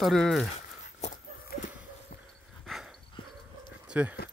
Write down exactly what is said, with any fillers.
바다를 제